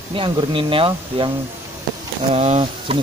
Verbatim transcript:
Ini anggur ninel yang uh, jenis